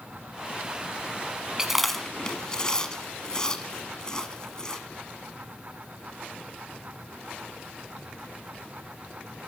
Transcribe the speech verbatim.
(no speech)